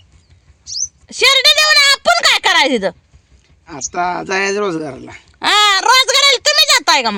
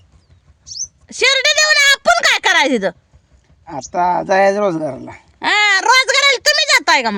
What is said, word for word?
Shirt देऊन आपण काय करायचं तिथं? आता जायचं रोजगाराला. हा रोजगाराला तुम्ही जाताय का?